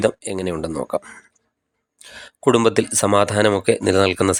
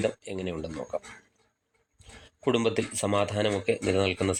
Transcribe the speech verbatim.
ഇതം എങ്ങനെയുണ്ടെന്ന് നോക്കാം. കുടുംബത്തിൽ സമാധാനമൊക്കെ നിലനിൽക്കുന്ന